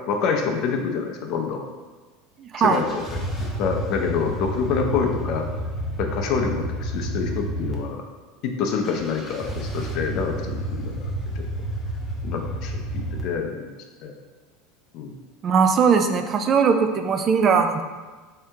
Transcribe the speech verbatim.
若い人も出てくるじゃないですか、どんどん。狭い層で。だけど、独特な声とか、やっぱり歌唱力を特集してる人っていうのは、ヒットするかしないかは別として、長く続くんだなって、ちょっと、今の話を聞いてて、ですね。うん、まあそうですね、歌唱力ってもうシンガー